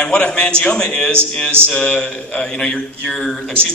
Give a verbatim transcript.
And what a hemangioma is, is uh, uh, you know, your, your, excuse me,